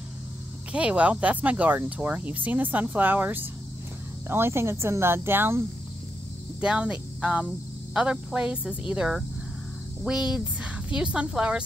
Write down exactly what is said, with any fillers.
Okay, well, that's my garden tour. You've seen the sunflowers. The only thing that's in the down, down in the um, other place is either weeds, a few sunflowers